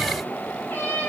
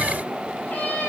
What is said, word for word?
(no speech)